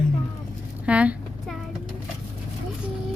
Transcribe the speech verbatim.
ฮะ